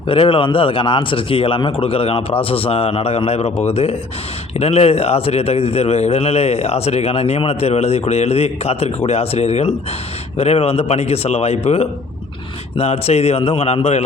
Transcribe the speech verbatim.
விரைவில் வந்து அதுக்கான ஆன்சர் கீ எல்லாமே கொடுக்கறதுக்கான ப்ராசஸ் நடக்க நடைபெற போகுது. இடைநிலை ஆசிரியர் தகுதி தேர்வு, இடைநிலை ஆசிரியருக்கான நியமன தேர்வு எழுதிக்கூடிய எழுதி காத்திருக்கக்கூடிய ஆசிரியர்கள் விரைவில் வந்து பணிக்கு செல்ல வாய்ப்பு. இந்த நற்செய்தி வந்து உங்கள் நண்பர்கள்